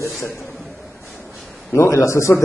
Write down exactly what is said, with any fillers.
No, el asesor